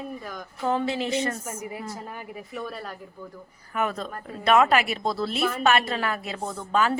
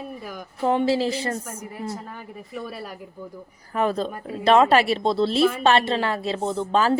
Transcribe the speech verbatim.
Combinations ಬಂದಿದೆ, ಚೆನ್ನಾಗಿದೆ. Floral ಆಗಿರ್ಬೋದು, ಹೌದು, ಡಾಟ್ ಆಗಿರ್ಬೋದು, ಲೀಫ್ ಪ್ಯಾಟರ್ನ್ ಆಗಿರ್ಬೋದು, ಬಾಂದಿ